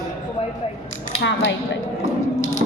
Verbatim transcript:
wifi हाँ wifi